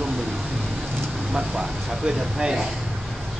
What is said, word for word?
ร่วมมือมากกว่าครับเพื่อจะให้